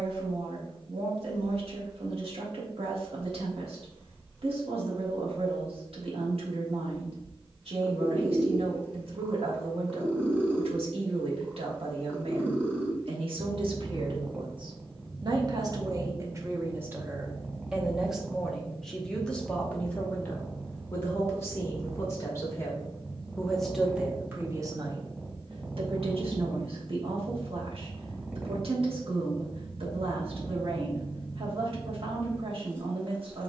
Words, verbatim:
from water, warmth and moisture from the destructive breath of the tempest. This was the riddle of riddles to the untutored mind. Jane wrote a hasty note and threw it out of the window, which was eagerly picked up by the young man, and he soon disappeared in the woods. Night passed away in dreariness to her, and the next morning she viewed the spot beneath her window, with the hope of seeing the footsteps of him who had stood there the previous night. The prodigious noise, the awful flash, the portentous gloom, the blast, the rain, have left a profound impression on the myths of